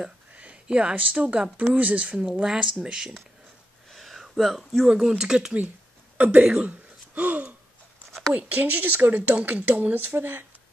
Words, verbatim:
Yeah, I still got bruises from the last mission. Well, you are going to get me a bagel. Wait, can't you just go to Dunkin' Donuts for that?